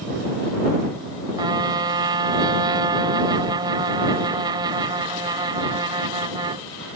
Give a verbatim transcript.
(no speech)